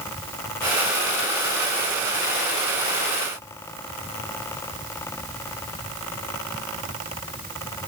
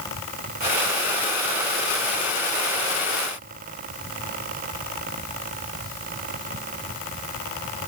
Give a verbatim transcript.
(no speech)